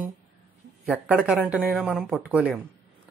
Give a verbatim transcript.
ఎక్కడ కరెంటునైనా మనం పట్టుకోలేము.